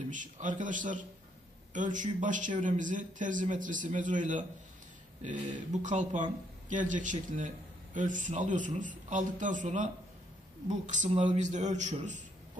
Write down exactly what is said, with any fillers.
demiş. Arkadaşlar ölçüyü, baş çevremizi terzimetresi mezurayla e, bu kalpağın gelecek şekline ölçüsünü alıyorsunuz. Aldıktan sonra bu kısımları biz de ölçüyoruz.